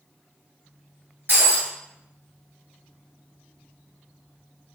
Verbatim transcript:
(no speech)